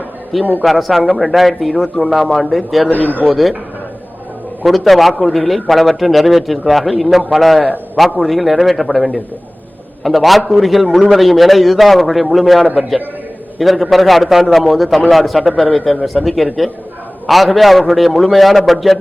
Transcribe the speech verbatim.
திமுக அரசாங்கம் ரெண்டாயிரத்தி இருபத்தி ஒன்றாம் ஆண்டு தேர்தலின் போது கொடுத்த வாக்குறுதிகளில் பலவற்றை நிறைவேற்றியிருக்கிறார்கள். இன்னும் பல வாக்குறுதிகள் நிறைவேற்றப்பட வேண்டியிருக்கு. அந்த வாக்குறுதிகள் முழுவதையும், என இதுதான் அவர்களுடைய முழுமையான பட்ஜெட். இதற்கு பிறகு அடுத்த ஆண்டு நம்ம வந்து தமிழ்நாடு சட்டப்பேரவை தேர்தல் சந்திக்க இருக்கு. ஆகவே அவர்களுடைய முழுமையான பட்ஜெட்